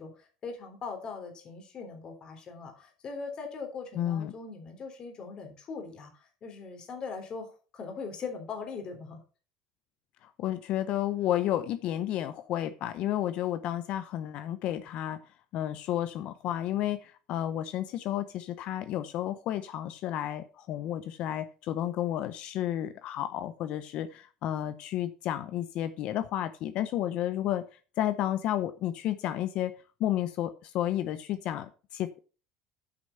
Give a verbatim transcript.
种非常暴躁的情绪能够发生啊。所以说在这个过程当嗯。中，你们就是一种冷处理啊，就是相对来说可能会有些冷暴力，对吗？我觉得我有一点点会吧，因为我觉得我当下很难给他，嗯，说什么话。因为，呃，我生气之后，其实他有时候会尝试来哄我，就是来主动跟我示好，或者是，呃，去讲一些别的话题。但是我觉得如果在当下我你去讲一些莫名所所以的去讲其